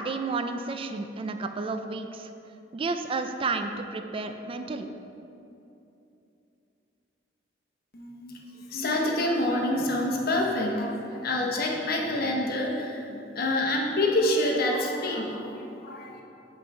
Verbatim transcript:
day morning session in a couple of weeks gives us time to prepare mentally. Saturday morning sounds perfect. I'll check my calendar. Uh, I'm pretty sure that's free.